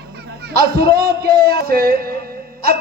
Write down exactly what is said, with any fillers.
असुरों के से